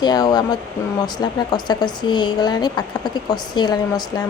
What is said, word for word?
ଆଉ ଆମ ମସଲା ପୁରା କଷା କଷି ହେଇଗଲାଣି, ପାଖାପାଖି କଷି ହେଇଗଲାଣି ମସଲା।